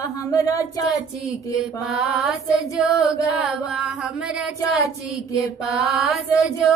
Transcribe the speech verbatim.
हमरा चाची के पास जोगावा, हमरा चाची के पास जो